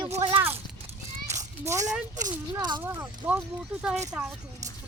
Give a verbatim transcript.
બોલાવ બોલે તો ના હવે બહુ મોટું થાય તારે તો